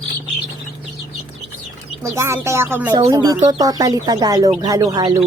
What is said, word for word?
Maghahantay ako may So, hindi to totally Tagalog, halo-halo.